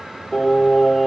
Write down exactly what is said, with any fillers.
(no speech)